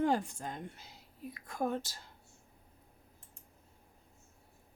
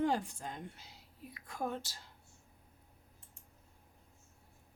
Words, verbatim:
of them you could